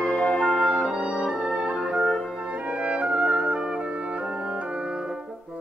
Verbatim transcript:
(no speech)